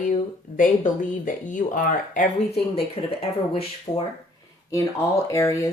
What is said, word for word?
you. They believe that you are everything they could have ever wished for in all areas.